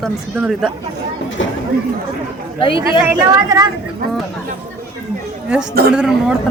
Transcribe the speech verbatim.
ಎಷ್ಟು ನೋಡಿದ್ರು ನೋಡ್ತಾನೆ.